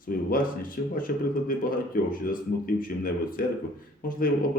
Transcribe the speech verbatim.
свою власність, чи бачу приклади багатьох, що засмутив чим-небудь церкву, можливо,